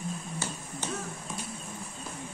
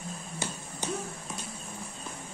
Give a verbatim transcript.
(no speech)